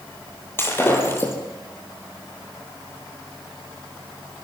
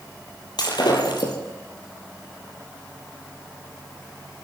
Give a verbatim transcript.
(no speech)